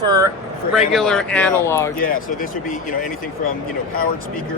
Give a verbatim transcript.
for, for regular analog. analog. Yeah, so this would be, you know, anything from, you know, powered speakers